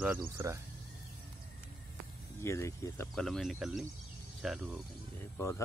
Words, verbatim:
दूसरा है। ये देखिए सब कलमें निकलनी चालू हो गई है पौधा।